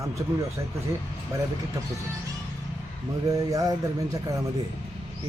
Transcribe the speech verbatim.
आमचे पण व्यवसाय तसे बऱ्यापैकी ठप्पच आहे. मग या दरम्यानच्या काळामध्ये